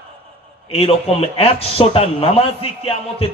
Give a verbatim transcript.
এইরকম একশোটা নামাজি কিয়ামতে